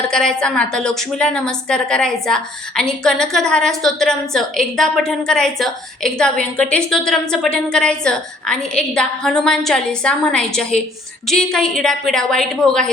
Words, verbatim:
करायचा, माता लक्ष्मीला नमस्कार करायचा आणि कनकधारा स्तोत्रमचं एकदा पठण करायचं, एकदा व्यंकटेश स्तोत्रमचं पठण करायचं आणि एकदा हनुमान चालीसा म्हणायची आहे. जी काही इडापिडा वाईट भोग आहे